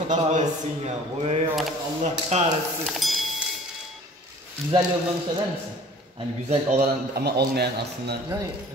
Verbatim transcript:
Kahretsin ya, boyaya bak, Allah kahretsin. Güzel yollarını söyler misin? Hani güzel olan ama olmayan aslında. Yani